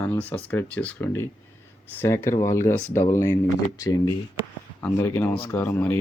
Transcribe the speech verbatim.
Channel subscribe చేసుకోండి. Shekhar వాల్గాస్ double nine visit చేయండి. అందరికీ నమస్కారం. మరి